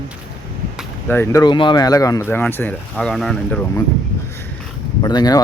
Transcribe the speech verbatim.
ഇതാ എൻ്റെ റൂം ആ മേലെ കാണുന്നത്, ഞാൻ കാണിച്ചു തരാം. ആ കാണാനാണ് എൻ്റെ റൂം. ഇവിടെ നിന്ന് ഇങ്ങനെ